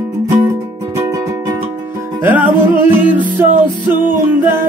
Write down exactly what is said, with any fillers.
And I wouldn't leave so soon that